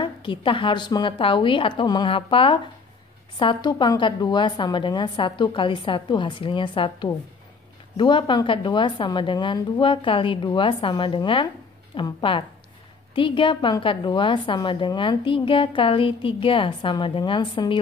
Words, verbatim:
kita harus mengetahui atau menghafal satu pangkat dua sama dengan satu kali satu hasilnya satu. dua pangkat dua sama dengan dua kali dua sama dengan empat. tiga pangkat dua sama dengan tiga kali tiga sama dengan sembilan.